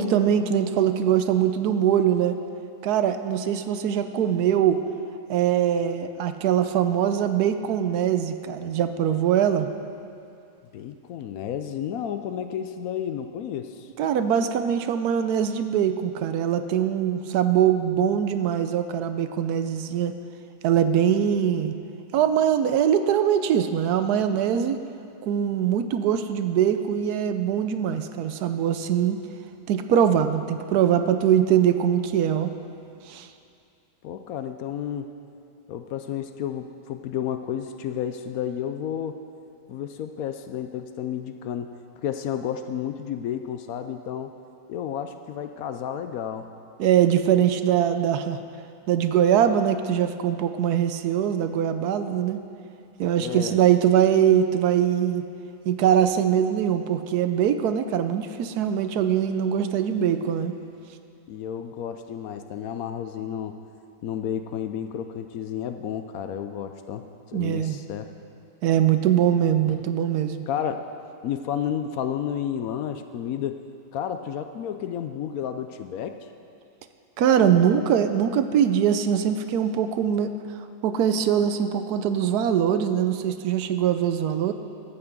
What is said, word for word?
também, que nem tu falou que gosta muito do molho, né? Cara, não sei se você já comeu é, aquela famosa baconese, cara. Já provou ela? Baconese? Não, como é que é isso daí? Não conheço. Cara, é basicamente uma maionese de bacon, cara. Ela tem um sabor bom demais, ó, cara. A baconesezinha, ela é bem... É, uma maionese, é literalmente isso, mano. É uma maionese com muito gosto de bacon e é bom demais, cara. O sabor, assim, tem que provar, mano. Tem que provar pra tu entender como que é, ó. Pô, cara, então... A próxima vez que eu for pedir alguma coisa, se tiver isso daí, eu vou... Vou ver se eu peço daí, então, que você tá me indicando. Porque assim, eu gosto muito de bacon, sabe? Então, eu acho que vai casar legal. É, diferente da, da, da de goiaba, né? Que tu já ficou um pouco mais receoso, da goiabada, né? Eu acho é. que esse daí tu vai, tu vai encarar sem medo nenhum. Porque é bacon, né, cara? Muito difícil realmente alguém não gostar de bacon, né? E eu gosto demais, tá? Me amarrozinho no, no bacon aí, bem crocantezinho. É bom, cara. Eu gosto, ó. Você é. É, muito bom mesmo, muito bom mesmo. Cara, me falando, falando em lanche, comida, cara, tu já comeu aquele hambúrguer lá do Outback? Cara, nunca, nunca pedi, assim, eu sempre fiquei um pouco, um pouco receoso, assim, por conta dos valores, né? Não sei se tu já chegou a ver os valores.